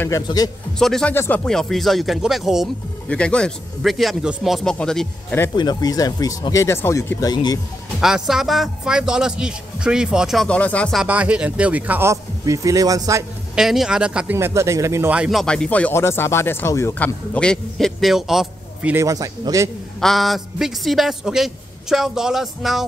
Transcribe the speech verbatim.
grams, okay? So this one just go and put in your freezer. You can go back home, you can go and break it up into small, small quantity and then put in the freezer and freeze. Okay, that's how you keep the ingui. Uh, Saba, five dollars each, three for twelve dollars. Uh, Saba, head and tail, we cut off, we fillet one side. Any other cutting method, then you let me know. Uh, if not, by default, you order Saba, that's how it will come. Okay, head, tail off, fillet one side. Okay, uh, big sea bass, okay, twelve dollars now.